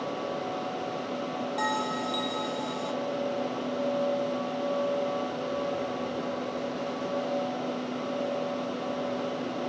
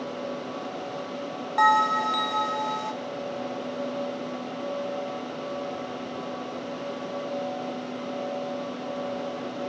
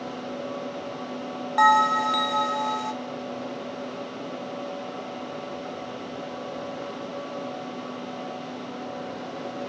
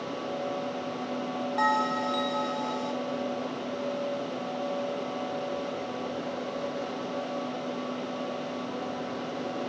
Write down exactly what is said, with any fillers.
(no speech)